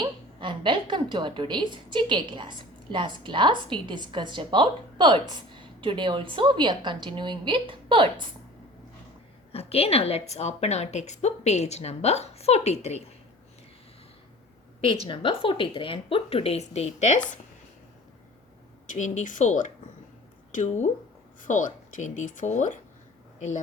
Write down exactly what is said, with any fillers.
And welcome to our today's G K class. Last class we discussed about birds. Today also we are continuing with birds. Okay, now let's open our textbook page number forty-three. Page number forty-three and put today's date as twenty-four. two, four. twenty-four, eleven.